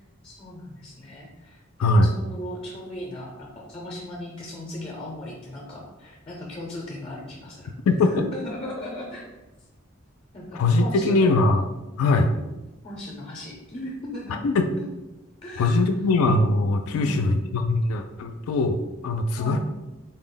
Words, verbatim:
そうなんですね。いや、はい。ちょうど、ちょうどいいな。なんか、鹿児島に行って、その次青森ってなんか、なんか共通点がある気がする。なんか、個人的本州の、には、はい。本州の端。個人的には、あの、九州の一番気になると、あの、津軽はい。